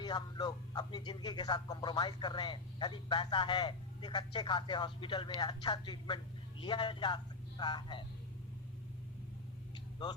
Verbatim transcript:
कि हम लोग अपनी जिंदगी के साथ कॉम्प्रोमाइज कर रहे हैं। यदि पैसा है एक अच्छे खासे हॉस्पिटल में अच्छा ट्रीटमेंट लिया जा सकता है।